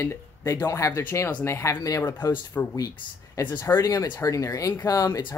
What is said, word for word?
and they don't have their channels, and they haven't been able to post for weeks. It's just hurting them. It's hurting their income. It's